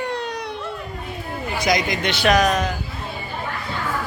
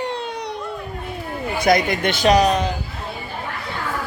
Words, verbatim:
Excited na siya.